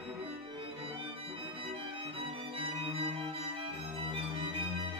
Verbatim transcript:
(no speech)